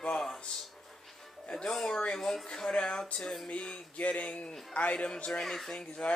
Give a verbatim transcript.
boss. And don't worry, it won't cut out to me getting items or anything, because I